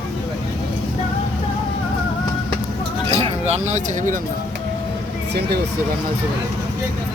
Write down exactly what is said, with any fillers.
রান্না হচ্ছে হেভি রান্না, সেন্টে করছে রান্না হচ্ছে।